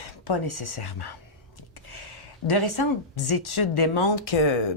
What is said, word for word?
Pas nécessairement. De récentes études démontrent que